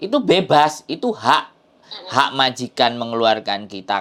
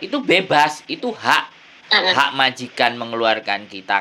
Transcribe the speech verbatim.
Itu bebas, itu hak. Hak majikan mengeluarkan kita